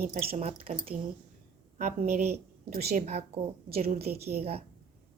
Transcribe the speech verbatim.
यहीं पर समाप्त करती हूँ। आप मेरे दूसरे भाग को ज़रूर देखिएगा।